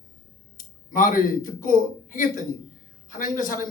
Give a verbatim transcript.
말을 듣고 행했더니 하나님의 사람이